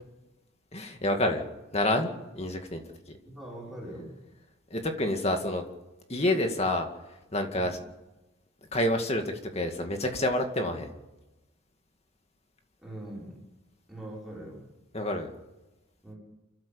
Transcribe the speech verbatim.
え、わかるならん飲食店行った時。まあ、わかるよ。え、特にさ、その、家でさ、なんか、会話してる時とかでさ、めちゃくちゃ笑ってまへん？うん。まあ、わかるよ。わかる？うん